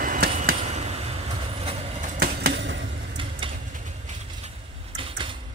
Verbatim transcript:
(no speech)